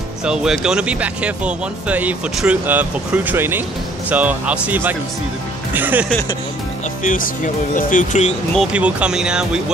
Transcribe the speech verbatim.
So we're going to be back here for one thirty for, uh, for crew training. So I'll see if I can see the a few, a few crew, more people coming now. We,